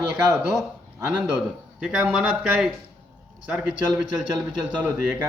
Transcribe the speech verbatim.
काय होतो आनंद होतो. ते काय मनात काय सारखी चलबिचल चलबिचल चालू होती.